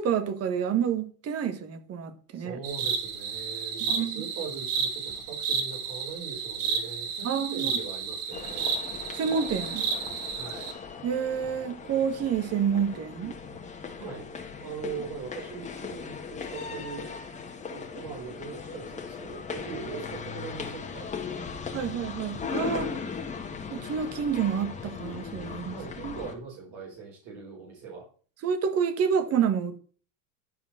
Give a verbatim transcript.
ーとかであんま売ってないですよね、このってそうね。ですね。まあ、スーパーで売ってもちょっと高くてみんな買わないんでしょうね。専門店ではありますけどね。専門店。はい。へえ、コーヒー専門店。はい。あの、まあ、私、まあ、あの、はいはいはい。ああ、うちの近所もあったかな、そういうの。はい、結構ありますよ、焙煎してるお店は。そういうとこ行けば粉も売っ